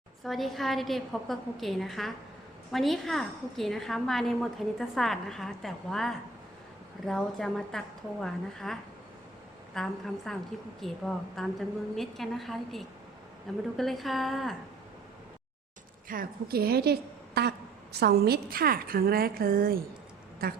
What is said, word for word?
สวัสดีค่ะเด็กๆพบกับครูเก๋นะคะวันนี้ค่ะครูเก๋นะคะมาในหมวดคณิตศาสตร์นะคะแต่ว่าเราจะมาตักถั่วนะคะตามคำสั่งที่ครูเก๋บอกตามจำนวนเม็ดกันนะคะเด็กๆเรามาดูกันเลยค่ะค่ะครูเก๋ให้เด็กตักสองเม็ดค่ะครั้งแรกเลยตัก